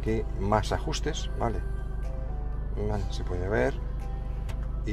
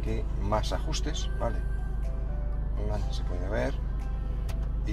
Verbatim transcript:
aquí más ajustes, ¿vale? Se puede ver.